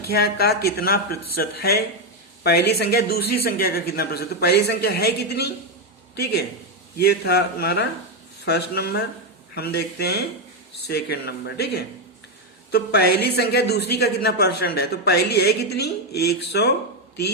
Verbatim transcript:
संख्या का कितना प्रतिशत है, पहली संख्या दूसरी संख्या का कितना प्रतिशत, तो पहली संख्या है कितनी, ठीक है, ये था हमारा फर्स्ट नंबर। हम देखते हैं सेकंड नंबर, ठीक है। तो पहली संख्या दूसरी का कितना परसेंट है, तो पहली है कितनी एक सौ